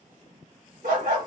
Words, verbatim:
(no speech)